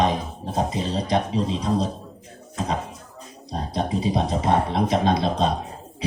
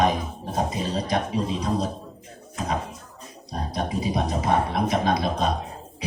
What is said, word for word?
ไปนะครับที่เหลือจัดอยู่ที่ทั้งหมดนะครับจัดอยู่ที่บ้านเจ้าภาพหลังจากนั้นเราก็